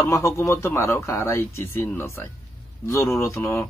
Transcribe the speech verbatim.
महकुमत मारो खारा एक चीज न चाहे जरूरत न